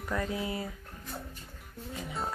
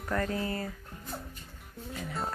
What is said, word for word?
carinha. And how